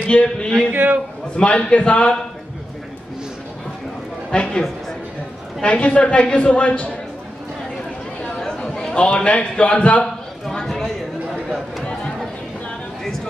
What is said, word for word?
Please smile के साथ। Thank you thank you sir, thank you so much. और next John साहब।